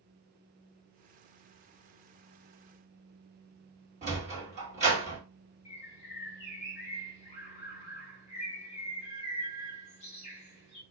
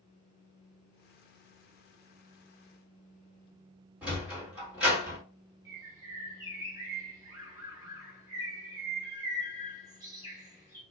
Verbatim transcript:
(no speech)